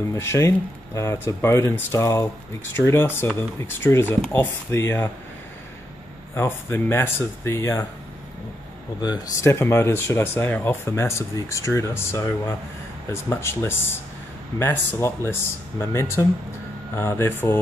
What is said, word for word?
machine. Uh, it's a Bowden style extruder, so the extruders are off the uh, off the mass of the uh, or the stepper motors, should I say, are off the mass of the extruder, so uh, there's much less mass, a lot less momentum, uh, therefore